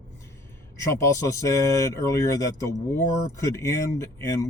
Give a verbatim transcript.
Trump also said earlier that the war could end in